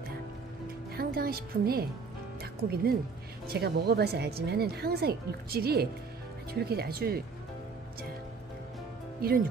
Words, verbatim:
한강식품의 닭고기는 제가 먹어봐서 알지만은 항상 육질이 저렇게 아주 자 이런